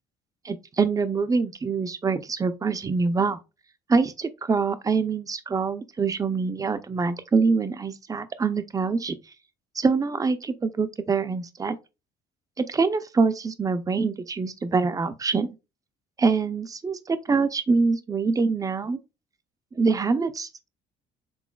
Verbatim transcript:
It, and removing cues works surprisingly well. I used to crawl, I mean scroll social media automatically when I sat on the couch, so now I keep a book there instead. It kind of forces my brain to choose the better option. And since the couch means reading now, the habits